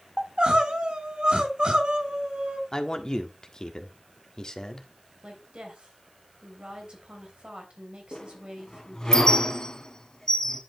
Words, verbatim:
I want you to keep him, he said. Like death, who rides upon a thought and makes his way through.